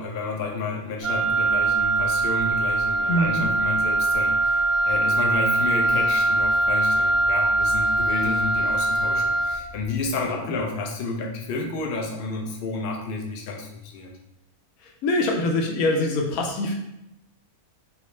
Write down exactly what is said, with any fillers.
Wenn man, sag ich mal, Menschen hat mit der gleichen Passion, mit der gleichen Leidenschaft wie man selbst, dann äh, ist man gleich viel mehr gecatcht und auch vielleicht äh, ja, ein bisschen gewillt, sich mit denen auszutauschen. Ähm, wie ist damit abgelaufen? Hast du wirklich aktiv Hilfe geholt oder hast du einfach nur ins Forum nachgelesen, wie es ganz funktioniert? Nee, ich habe mich tatsächlich eher diese passiv